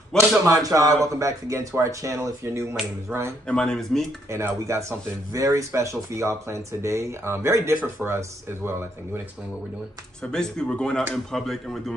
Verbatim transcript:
What's up, Mind Tribe? Welcome back again to our channel. If you're new, my name is Ryan. And my name is Meek. And uh, we got something very special for y'all planned today. Um, very different for us as well, I think. You want to explain what we're doing? So basically, we're going out in public and we're doing